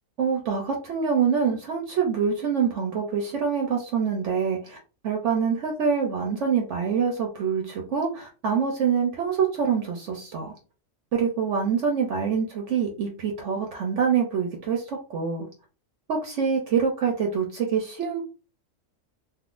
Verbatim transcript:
어, 나 같은 경우는 상추에 물 주는 방법을 실험해 봤었는데, 절반은 흙을 완전히 말려서 물 주고, 나머지는 평소처럼 줬었어. 그리고 완전히 말린 쪽이 잎이 더 단단해 보이기도 했었고, 혹시 기록할 때 놓치기 쉬운